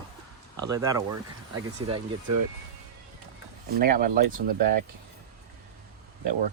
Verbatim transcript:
I was like, that'll work. I can see that I can get to it. And I got my lights on the back that work